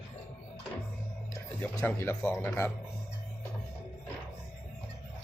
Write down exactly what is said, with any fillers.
จะยกช่างทีละฟองนะครับ